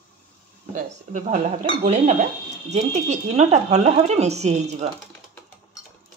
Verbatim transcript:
बस ए भल भाव गोल ना जमती कि इनोटा भल भाव मिसी हो